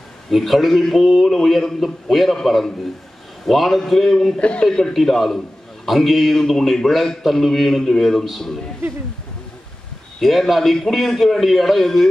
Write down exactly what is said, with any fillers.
நீ கழுகை போல உயர்ந்து உயர பறந்து வானத்திலே உன் கூட்டை கட்டினாலும் அங்கே இருந்து உன்னை விழ தள்ளுவேன் என்று வேதம் சொல்லுவேன். ஏன்னா நீ குடியிருக்க வேண்டிய இடம் எது?